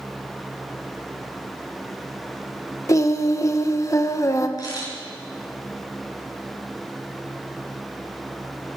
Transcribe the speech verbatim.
(no speech)